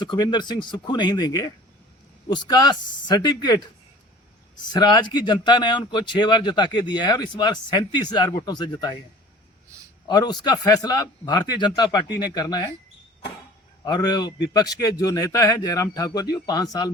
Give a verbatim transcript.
सुखविंदर सिंह सुक्खू नहीं देंगे, उसका सर्टिफिकेट सराज की जनता ने उनको छह बार जिता के दिया है और इस बार सैंतीस हजार वोटों से जिताए हैं और उसका फैसला भारतीय जनता पार्टी ने करना है। और विपक्ष के जो नेता हैं जयराम ठाकुर जी, वो पाँच साल